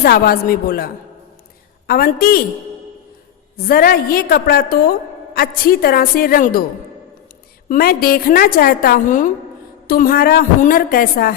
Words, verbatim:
आवाज में बोला, अवंती जरा ये कपड़ा तो अच्छी तरह से रंग दो, मैं देखना चाहता हूँ तुम्हारा हुनर कैसा